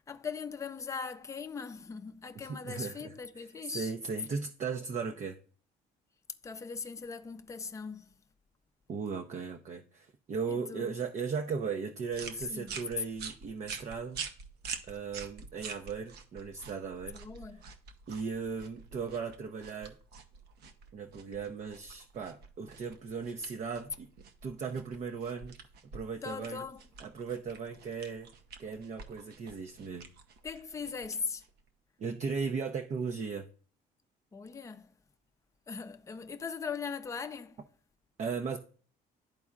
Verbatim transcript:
Há bocadinho tivemos a queima, a queima das fitas, foi fixe? Sim, sim. Tu estás a estudar o quê? Estou a fazer ciência da computação. Uh, ok, ok. E Eu, tu? eu já, eu já acabei. Eu tirei Sim. licenciatura e, e mestrado, ahm, em Aveiro, na Universidade de Aveiro. Boa. E ahm, estou agora a trabalhar na Covilhã, mas pá, o tempo da universidade, e tu que estás no primeiro ano, aproveita Estou, bem, estou. O aproveita bem que é, que é a melhor coisa que existe mesmo. que é que fizeste? Eu tirei biotecnologia. Olha. E estás a trabalhar na tua área? Ah, mas